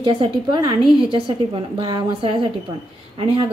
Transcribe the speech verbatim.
ह्याच्यासाठी पण आणि ह्याच्यासाठी पण मसाल्यासाठी पण. आणि हा